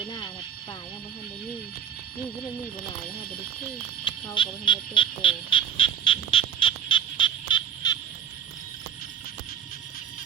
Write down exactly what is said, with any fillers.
หน้าป่ายังไม่ทันได้มีนี่ที่มันมีบนหลายแล้วค่ะบริสุทธิ์เขาก็ไม่ทันได้เติบโต